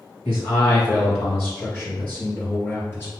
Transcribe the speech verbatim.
His eye fell upon a structure that seemed to hold out this